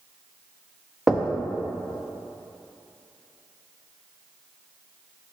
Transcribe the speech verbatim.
(no speech)